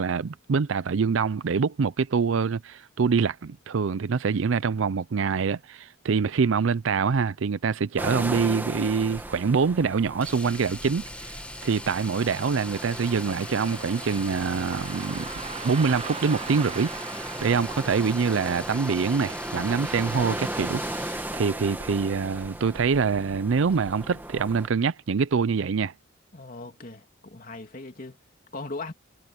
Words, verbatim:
và bến tàu tại Dương Đông để book một cái tour tour đi lặn. Thường thì nó sẽ diễn ra trong vòng một ngày đó. Thì mà khi mà ông lên tàu á ha, thì người ta sẽ chở ông đi, đi khoảng bốn cái đảo nhỏ xung quanh cái đảo chính. Thì tại mỗi đảo là người ta sẽ dừng lại cho ông khoảng chừng uh, bốn mươi lăm phút đến một tiếng rưỡi để ông có thể ví như là tắm biển này, lặn ngắm san hô các kiểu. Thì thì thì uh, tôi thấy là nếu mà ông thích thì ông nên cân nhắc những cái tour như vậy nha. Ok, cũng hay phết đấy chứ. Còn đồ ăn